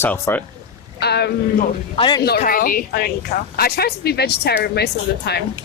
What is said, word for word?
Self, right? Um, I don't not really. I don't eat cow. I try to be vegetarian most of the time.